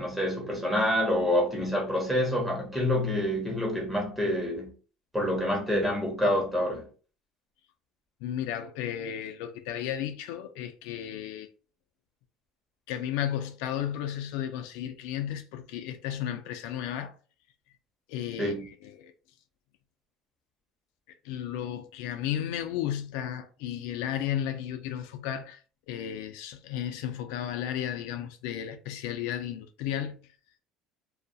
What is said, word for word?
no sé, su personal o optimizar procesos? Ah, ¿Qué es lo que, qué es lo que más te, por lo que más te han buscado hasta ahora? Mira, eh, lo que te había dicho es que, que a mí me ha costado el proceso de conseguir clientes porque esta es una empresa nueva. Sí, Eh, lo que a mí me gusta y el área en la que yo quiero enfocar es, es enfocado al área, digamos, de la especialidad industrial.